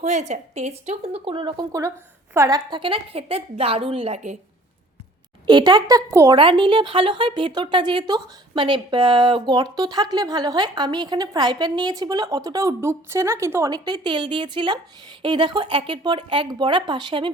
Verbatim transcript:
হয়ে যায়। টেস্টেও কিন্তু কোনো রকম কোনো ফারাক থাকে না, খেতে দারুণ লাগে। এটা একটা কড়া নিলে ভালো হয়, ভেতরটা যেহেতু মানে গর্ত থাকলে ভালো হয়। আমি এখানে ফ্রাই প্যান নিয়েছি বলে অতটাও ডুবছে না, কিন্তু অনেকটাই তেল দিয়েছিলাম। এই দেখো একের পর এক বড়া পাশে আমি